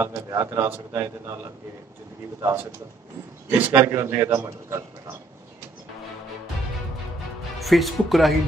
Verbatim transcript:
मैं ब्याह करा सकता है अगे जिंदगी बिता सकता, इस करके उन्हें मर्डर कर बैठा। फेसबुक राही